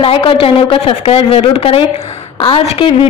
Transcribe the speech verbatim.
Like और channel को subscribe जरूर करें। आज के वीडियो